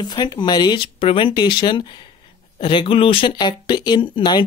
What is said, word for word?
infant marriage prevention regulation act in